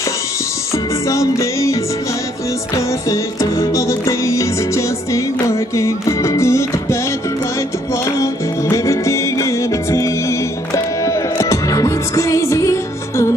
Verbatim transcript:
Some days life is perfect, other days it just ain't working. The good, the bad, the right, the wrong, and everything in between. It's crazy.